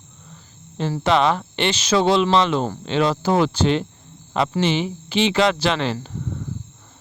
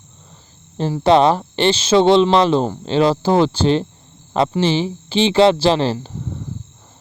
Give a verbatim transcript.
এন্তা S শগল মালুম এর অর্থ হচ্ছে আপনি কি কাজ জানেন।